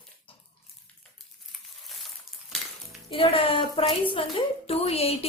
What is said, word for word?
இதோட பிரைஸ் வந்து two eighty